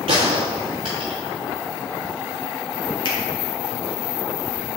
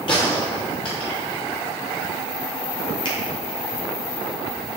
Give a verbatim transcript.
(no speech)